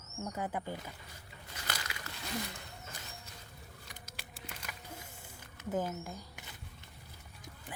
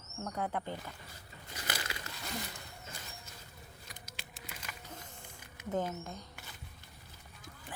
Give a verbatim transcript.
നമുക്ക് തപ്പിയെടുക്കാം. ഇതേണ്ടേ